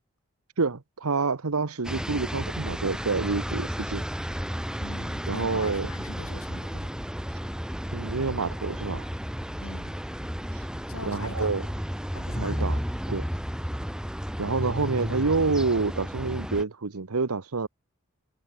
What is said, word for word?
是啊，他他当时就租了个小房子在利物浦附近，然后肯定有码头是吧？嗯，从然后海港是吧？海港对，然后呢后面他又打算以别的途径，他又打算